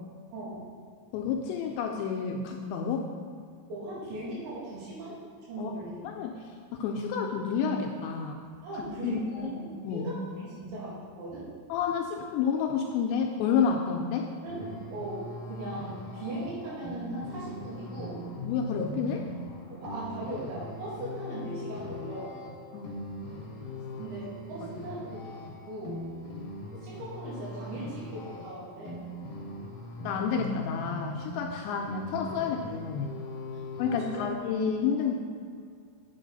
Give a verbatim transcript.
어, 호치민까지 가까워? 어, 한 비행기 타고 두 시간 정도 어, 걸리는? 정말? 아, 그럼 휴가를 좀 늘려야겠다. 그리고 어. 싱가포르이 진짜 아깝거든? 아, 나 싱가포르 너무 가고 싶은데. 얼마나 아까운데? 어, 그냥 비행기 타면은 한 사십 분이고, 뭐야, 바로 옆이네? 아, 바로 옆이야. 버스 타면 네 시간 걸려. 근데 버스 타는 것도 있고, 싱가포르는 진짜 당일치기로 갔다 왔는데. 나 안 되겠다. 나 휴가 다 그냥 털어 써야겠다, 이번에. 거기까지 가기 힘든